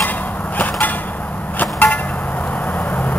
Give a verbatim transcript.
(no speech)